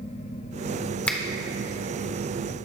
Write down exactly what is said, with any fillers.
(no speech)